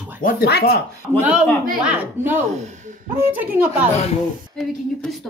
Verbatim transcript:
What the what? fuck? What no, the fuck? What? No. What are you talking about? Baby, can you please stop?